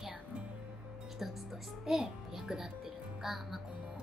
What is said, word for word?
ケアの一つとして役立ってるのが、まあ、この